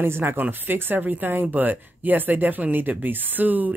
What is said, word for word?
He's not going to fix everything, but yes, they definitely need to be sued.